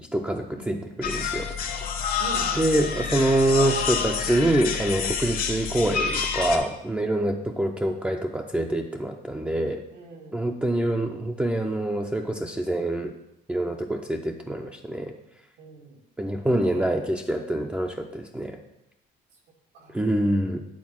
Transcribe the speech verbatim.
一家族ついてくるんですよ。で、その人たちにあの国立公園とかいろんなところ、教会とか連れて行ってもらったんで、本当にいろん本当にあのそれこそ自然いろんなところ連れて行ってもらいましたね。やっぱ日本にはない景色だったんで楽しかったですね。そっか。うん。